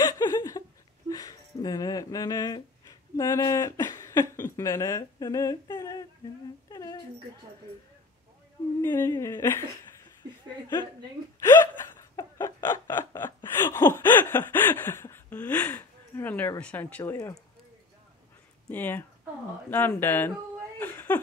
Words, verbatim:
Na na na na na na na na na. Good job, babe. You're very threatening. You're real nervous, aren't you, Leo? Yeah. Oh, I'm done.